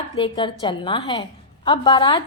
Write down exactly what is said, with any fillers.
लेकर चलना है। अब बारात